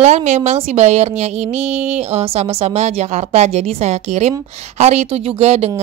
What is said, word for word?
Kebetulan memang si bayarnya ini uh, sama-sama Jakarta, jadi saya kirim hari itu juga dengan